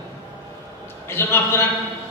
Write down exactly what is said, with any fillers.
এজন্য আপনারা